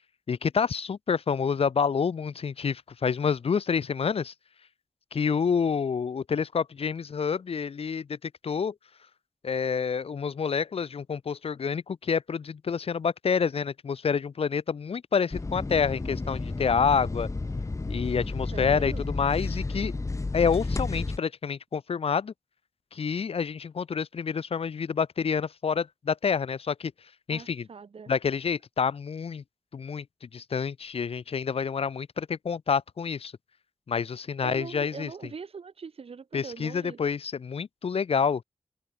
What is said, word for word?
e que tá super famoso, abalou o mundo científico faz umas duas, três semanas, que o, o telescópio James Webb, ele detectou é, umas moléculas de um composto orgânico que é produzido pelas cianobactérias, né, na atmosfera de um planeta muito parecido com a Terra, em questão de ter água e atmosfera e tudo mais, e que é oficialmente praticamente confirmado que a gente encontrou as primeiras formas de vida bacteriana fora da Terra, né? Só que, enfim, Passada. daquele jeito, tá muito, muito distante e a gente ainda vai demorar muito para ter contato com isso. Mas os Eu sinais não já vi, eu não existem. vi essa notícia, juro por Deus, não Pesquisa vi. depois, é muito legal.